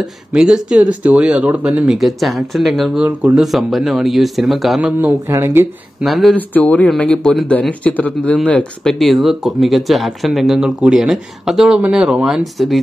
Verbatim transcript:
മികച്ച ഒരു സ്റ്റോറി അതോടൊപ്പം തന്നെ മികച്ച ആക്ഷൻ രംഗങ്ങൾ കൊണ്ട് സമ്പന്നമാണ് ഈ ഒരു സിനിമ. കാരണം അത് നോക്കുകയാണെങ്കിൽ നല്ലൊരു സ്റ്റോറി ഉണ്ടെങ്കിൽ പോലും ധനുഷ് ചിത്രത്തിൽ നിന്ന് എക്സ്പെക്ട് ചെയ്തത് മികച്ച ആക്ഷൻ രംഗങ്ങൾ കൂടിയാണ്. അതോടൊപ്പം തന്നെ റൊമാൻസ്